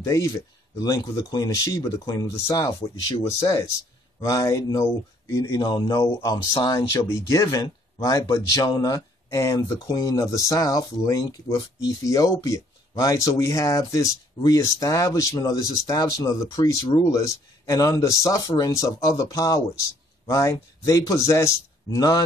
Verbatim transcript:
David, the link with the Queen of Sheba, the Queen of the South, what Yeshua says, right? No, you, you know, no um, sign shall be given, right? But Jonah and the Queen of the South link with Ethiopia, right? So we have this reestablishment or this establishment of the priest rulers and under sufferance of other powers, right? They possessed none